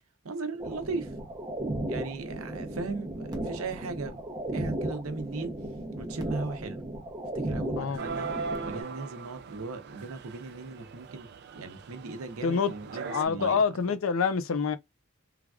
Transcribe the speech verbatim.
منظر لطيف، يعني فاهم، ما فيش أي حاجة، قاعد كده قدام النيل وتشم هوا حلو. أفتكر أول مرة آه. خدناها خلّينا ننزل نقعد اللي هو بينك وبين النيل إنك ممكن يعني تمد إيدك جامد تنُط تقوم لامس على طول المَيّة. آه، تنِّط لامس المَيّة.